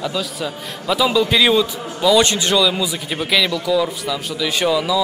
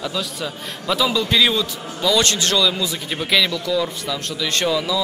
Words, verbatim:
относится. Потом был период очень тяжелой музыки, типа Cannibal Corpse, там что-то еще, но